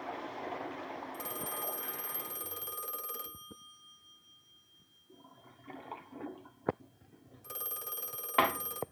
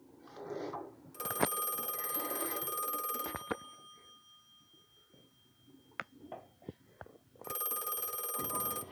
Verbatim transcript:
(no speech)